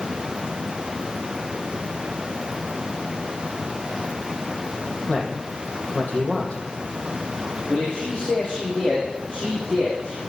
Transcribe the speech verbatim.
Well, what do you want? But if she says she did, she did.